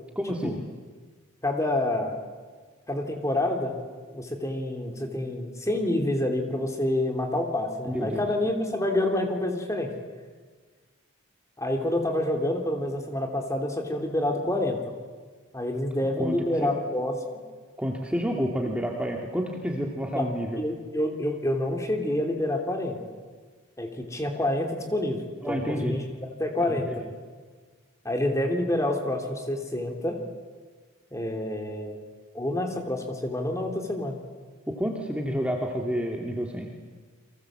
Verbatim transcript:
Como assim? Cada, cada temporada você tem, você tem cem níveis ali pra você matar o passe, né? Aí cada nível você vai ganhando uma recompensa diferente. Aí quando eu tava jogando, pelo menos na semana passada, eu só tinha liberado quarenta. Aí eles devem Quanto liberar o próximo. Quanto que você jogou para liberar quarenta? Quanto que precisa para passar no nível? Eu, eu, eu não cheguei a liberar quarenta. É que tinha quarenta disponível. Então, ah, entendi. Até quarenta. Aí ele deve liberar os próximos sessenta. É, ou nessa próxima semana ou na outra semana. O quanto você tem que jogar para fazer nível cem?